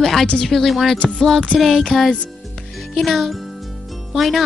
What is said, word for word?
But I just really wanted to vlog today because, you know, why not?